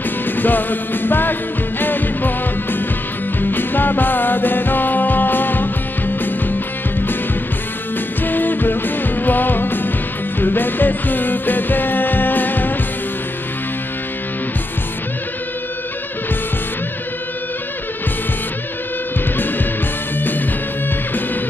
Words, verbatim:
Don't back anymore 今までの自分をすべて捨てて